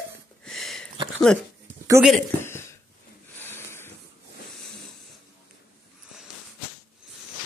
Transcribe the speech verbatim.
Look, go get it.